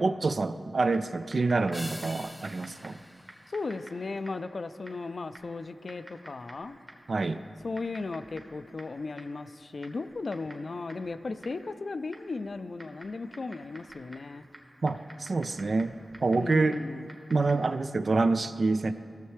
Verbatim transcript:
オットさん、あれですか、気になるものとかはありますか？そうですね。まあだからそのまあ掃除系とかはい。そういうのは結構興味ありますし、どうだろうな。でもやっぱり生活が便利になるものは何でも興味ありますよね。まあ、そうですね。まあ、僕、うん。まだあれですけど、ドラム式洗